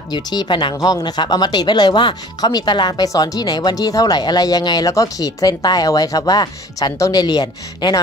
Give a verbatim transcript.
อยู่ที่ผนังห้องนะครับเอามาติดไว้เลยว่าเขามีตารางไปสอนที่ไหนวันที่เท่าไหร่อะไรยังไงแล้วก็ขีดเส้นใต้เอาไว้ครับว่าฉันต้องได้เรียนแน่นอน